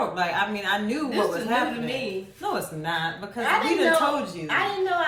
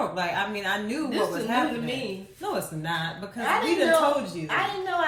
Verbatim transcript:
Like, I mean, I knew this what was happening. To me. No, it's not, because I we done know, told you. I didn't know